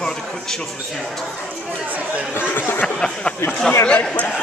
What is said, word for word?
A quick shot of the few.